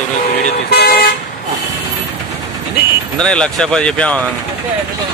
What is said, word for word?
Video తీస్తాను. ఇందులో లక్ష పది చెప్పాము.